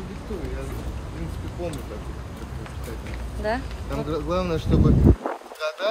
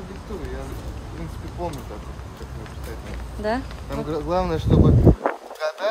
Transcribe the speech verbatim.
Диктую, я, в принципе, помню, как, как вы, кстати. Да? Там вот. Главное, чтобы